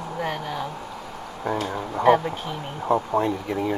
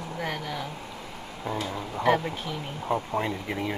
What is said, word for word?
than uh, I know. The whole, a bikini. The whole point is getting you